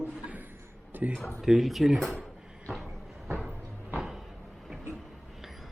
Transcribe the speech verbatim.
Te tehlikeli.